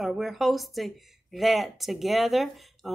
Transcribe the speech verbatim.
Uh, we're hosting that together.